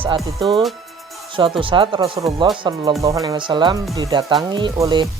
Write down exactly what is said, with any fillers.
Saat itu suatu saat Rasulullah Shallallahu Alaihi Wasallam didatangi oleh